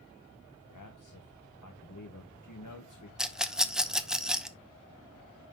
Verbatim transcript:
Perhaps if I could leave a few notes, we